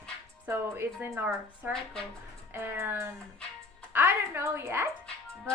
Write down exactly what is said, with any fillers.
so it's in our circle, and I don't know yet,